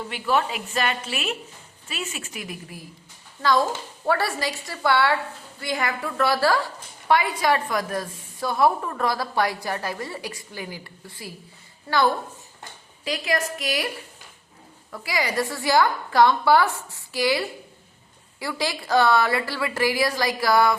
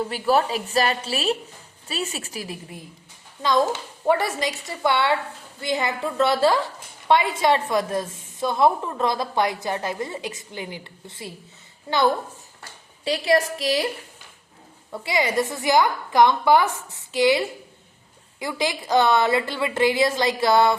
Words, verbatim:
We got exactly three hundred sixty degree. Now what is next part? We have to draw the pie chart for this. So how to draw the pie chart? I will explain it. You see. Now take your scale. Okay, this is your compass scale. You take a uh, little bit radius like uh,